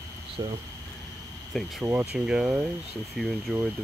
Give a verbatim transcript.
So thanks for watching, guys. If you enjoyed the